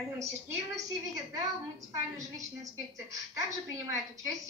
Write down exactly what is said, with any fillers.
Район Сергеева все видят, да, муниципальная жилищная инспекция также принимает участие